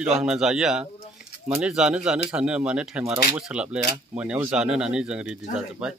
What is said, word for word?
हांना जाया माने जानो जानो सानो माने टाइमारावबो सोलाबलाया मोनायाव जानो होननानै जों रेडि जाजोब्बाय